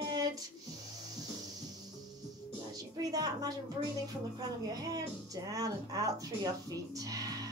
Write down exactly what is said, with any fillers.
head. As you breathe out, imagine breathing from the crown of your head down and out through your feet.